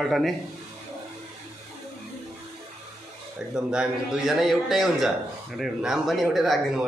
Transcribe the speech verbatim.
पाल्टाने एकदम दामी छ। दुईजना एउटै हुन्छ, नाम पनि एउटै राखिदिनु।